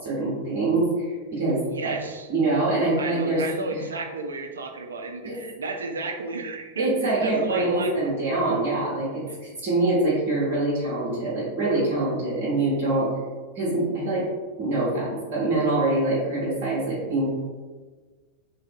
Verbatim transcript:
certain things because, Yes. you know, and I feel I like know I there's know exactly what you're talking about, and it's that's exactly it's like that's it my brings life. them down, yeah, like, it's 'cause to me, it's like you're really talented, like, really talented, and you don't 'cause I feel like no offense, but men already, like, criticize, like, being